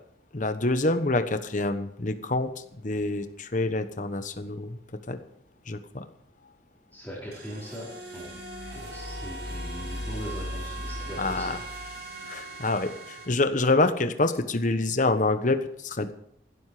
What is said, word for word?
la deuxième ou la quatrième? Les comptes des trades internationaux, peut-être, je crois. C'est la quatrième, ça? Donc, c'est une mauvaise réponse. C'est la Ah, deuxième. ah oui. Je, je remarque que je pense que tu les lisais en anglais puis tu serais